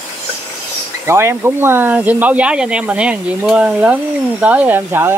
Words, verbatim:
Rồi em cũng uh, xin báo giá cho anh em mình ha, vì mưa lớn tới rồi em sợ